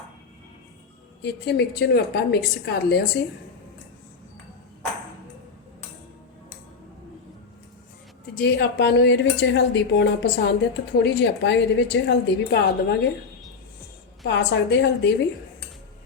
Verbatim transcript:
ਇੱਥੇ ਮਿਕਸਚਰ ਨੂੰ ਆਪਾਂ ਮਿਕਸ ਕਰ ਲਿਆ ਸੀ ਤੇ ਜੇ ਆਪਾਂ ਨੂੰ ਇਹਦੇ ਵਿੱਚ ਹਲਦੀ ਪਾਉਣਾ ਪਸੰਦ ਹੈ ਤਾਂ ਥੋੜੀ ਜਿਹੀ ਆਪਾਂ ਇਹਦੇ ਵਿੱਚ ਹਲਦੀ ਵੀ ਪਾ ਦੇਵਾਂਗੇ, ਪਾ ਸਕਦੇ ਹਲਦੀ ਵੀ।